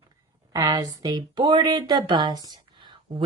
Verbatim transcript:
As they boarded the bus,